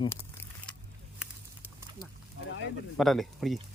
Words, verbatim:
വരാല്ലേ പിടിക്ക്.